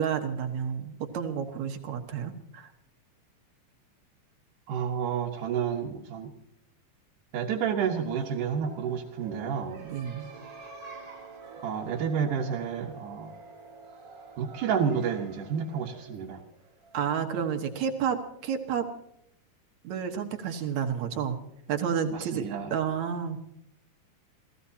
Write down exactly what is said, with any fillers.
골라야 된다면 어떤 거 고르실 것 같아요? 어, 저는 우선 레드벨벳의 노래 중에 하나 고르고 싶은데요. 네. 어, 레드벨벳의 어, 루키라는 노래를 이제 선택하고 싶습니다. 아, 그러면 이제 케이팝, 케이팝을 선택하신다는 거죠? 그러니까 저는 진짜, 맞습니다. 아,